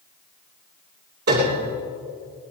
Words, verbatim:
(no speech)